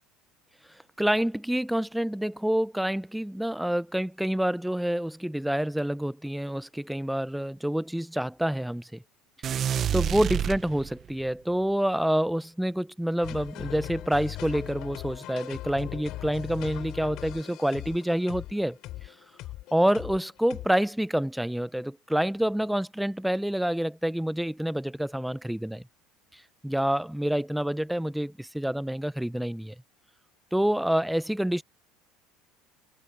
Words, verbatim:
Client की constraint देखो client की ना अ, कई कई बार जो है उसकी डिज़ायर्स अलग होती हैं, उसके कई बार जो वो चीज़ चाहता है हमसे, तो वो डिफरेंट हो सकती है। तो अ, उसने कुछ मतलब अ, जैसे प्राइस को लेकर वो सोचता है, देख क्लाइंट ये क्लाइंट का मेनली क्या होता है कि उसको क्वालिटी भी चाहिए होती है और उसको प्राइस भी कम चाहिए होता है। तो क्लाइंट तो अपना कंस्ट्रेंट पहले ही लगा के रखता है कि मुझे इतने बजट का सामान खरीदना है या मेरा इतना बजट है, मुझे इससे ज़्यादा महँगा खरीदना ही नहीं है। तो अ, ऐसी कंडीशन